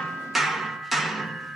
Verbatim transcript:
(no speech)